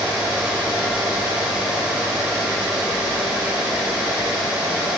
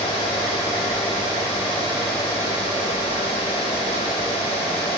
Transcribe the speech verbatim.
(no speech)